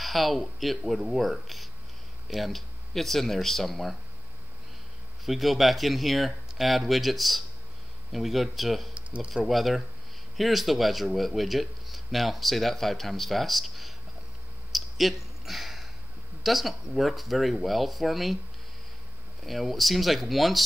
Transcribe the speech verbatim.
how it would work, and it's in there somewhere. If we go back in here, add widgets, and we go to look for weather, here's the weather widget. Now say that five times fast. It doesn't work very well for me. You know, it seems like once